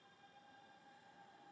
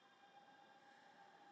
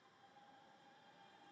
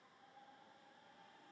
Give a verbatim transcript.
(no speech)